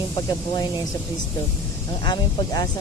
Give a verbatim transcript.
Yung pagkabuhay ni Jesucristo, ang aming pag-asa